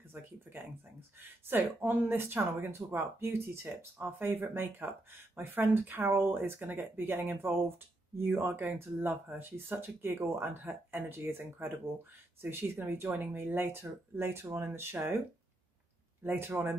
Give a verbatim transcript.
because I keep forgetting things. So on this channel, we're going to talk about beauty tips, our favourite makeup. My friend Carol is going to get, be getting involved. You are going to love her. She's such a giggle and her energy is incredible. So she's going to be joining me later, later on in the show, later on in